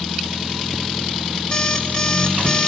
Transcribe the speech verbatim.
(no speech)